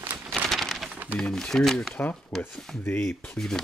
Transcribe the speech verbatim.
the interior top with the pleated